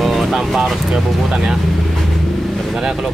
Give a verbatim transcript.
tanpa harus ke bubutan ya. Sebenarnya kalau